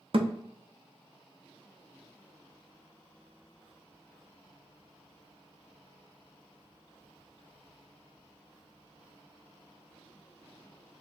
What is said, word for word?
(no speech)